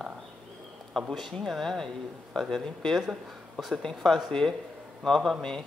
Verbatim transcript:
a buchinha, né, e fazer a limpeza, você tem que fazer novamente